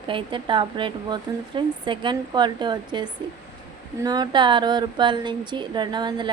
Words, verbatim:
అయితే top rate పోతుంది friends. Second quality వచ్చేసి నూట అరవై రూపాయల నుంచి రెండు వందల